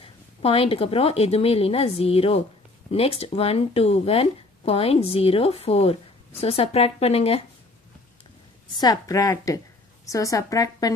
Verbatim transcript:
பாயிண்ட்க்கு அப்புறம் எதுமே இல்லனா zero. Next one twenty-one point zero four. So subtract பண்ணுங்க. Subtract. So subtract பண்ணி